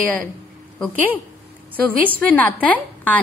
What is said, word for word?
Okay. So Vishwanathan